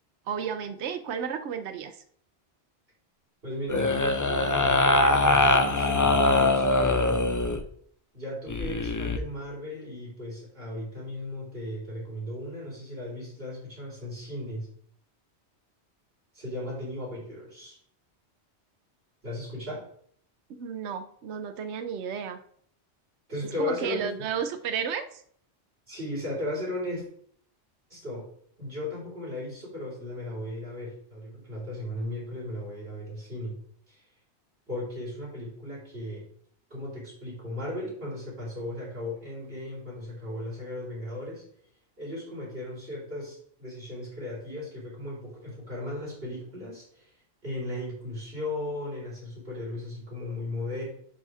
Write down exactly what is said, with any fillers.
Obviamente, ¿cuál me recomendarías? Pues mira, yo te recomendaría Avengers. Ya tú que eres fan de Marvel y pues ahorita mismo te, te recomiendo una, no sé si la has visto, la has escuchado, está en cines. Se llama The New Avengers. ¿La has escuchado? No, no, no tenía ni idea. Te, Es te voy a como ser que los honesto. nuevos superhéroes. Sí, o sea, te voy a ser honesto. Yo tampoco me la he visto, pero me la voy a ir a ver. La- Yo creo que la otra semana, el miércoles, me la voy a ir a ver al cine. Porque es una película que, ¿cómo te explico? Marvel, cuando se pasó, se acabó Endgame, cuando se acabó la saga de los Vengadores, ellos cometieron ciertas decisiones creativas que fue como enfo- enfocar más las películas en la inclusión, en hacer superhéroes así como muy modernos